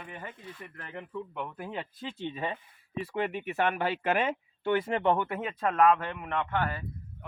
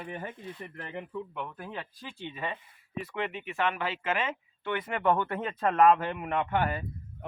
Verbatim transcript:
है कि जैसे ड्रैगन फ्रूट बहुत ही अच्छी चीज़ है, इसको यदि किसान भाई करें तो इसमें बहुत ही अच्छा लाभ है, मुनाफा है।